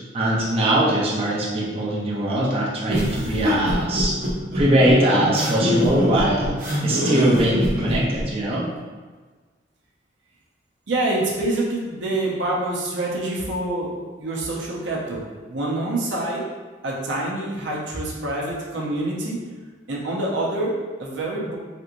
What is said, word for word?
And now the smartest people in the world are trying to be as private as possible while still being connected, you know? Yeah, it's basically the barbell strategy for your social capital. One on side, a tiny, high trust private community, and on the other, a very